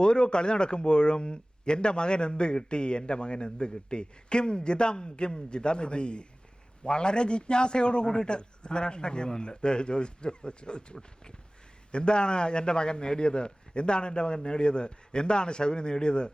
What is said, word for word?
ഓരോ കളി നടക്കുമ്പോഴും എൻ്റെ മകൻ എന്ത് കിട്ടി, എൻ്റെ മകൻ എന്ത് കിട്ടി, കിം ജിതം കിം ജിതമിതി, വളരെ ജിജ്ഞാസയോട് കൂടിയിട്ട് എന്താണ് എൻ്റെ മകൻ നേടിയത്, എന്താണ് എൻ്റെ മകൻ നേടിയത്, എന്താണ് ശകുനി നേടിയത്